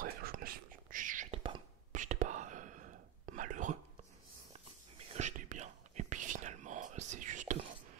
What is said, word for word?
après, je me suis, j'étais pas, j'étais pas euh, malheureux, mais j'étais bien. Et puis finalement, c'est justement